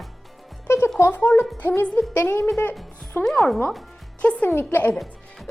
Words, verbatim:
Peki konforlu temizlik deneyimi de sunuyor mu? Kesinlikle evet.